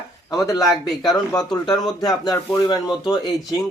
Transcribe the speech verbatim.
আমাদের লাগবেই, কারণ বোতলটার মধ্যে আপনার পরিমাণ মতো এই জিঙ্ক